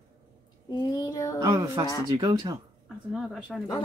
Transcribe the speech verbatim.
Needle. How fast did you go, Tal? I don't know, I got a shiny ball.